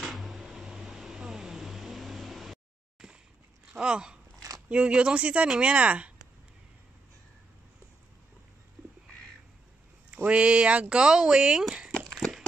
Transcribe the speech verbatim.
哦，有有东西在里面啊 ！We are going